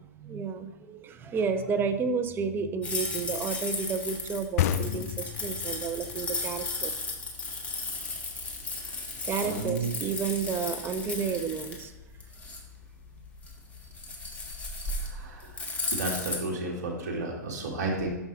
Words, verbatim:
Yeah. Yes, the writing was really engaging. The author did a good job of building suspense and developing the characters. Characters, even the unreliable ones. That's the crucial for thriller. So I think